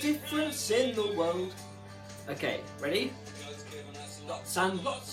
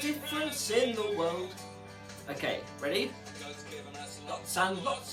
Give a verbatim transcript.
difference in the world. Okay, ready? Got sand, lots